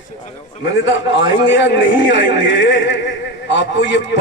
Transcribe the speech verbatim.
मैंने कहा आएंगे या नहीं आएंगे आपको ये